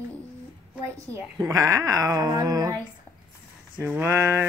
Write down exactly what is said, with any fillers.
right here. Wow. Um, nice. One.